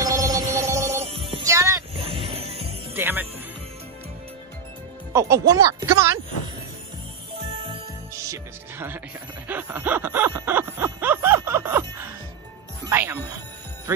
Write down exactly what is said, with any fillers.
Get it! Damn it. Oh, oh, one more. Come on. Shit. Bam.